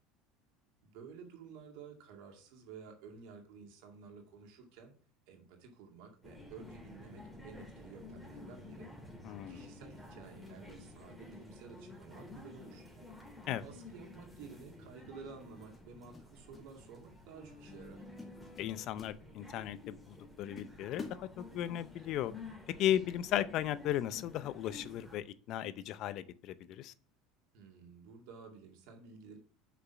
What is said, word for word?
Böyle durumlarda kararsız veya ön yargılı insanlarla konuşurken empati kurmak ve örneğin dinlemek en etkili yöntemlerden biri. Hımm. Kişisel hikayeler ve sade bilimsel açıklamalar güvenilir. Evet. Baskı yapmak yerine kaygıları anlamak ve mantıklı sorular sormak daha çok işe yarar. E, insanlar internette buldukları bilgilere daha çok güvenebiliyor. Peki bilimsel kaynakları nasıl daha ulaşılır ve ikna edici hale getirebiliriz? Hmm, burada bilimsel bilgileri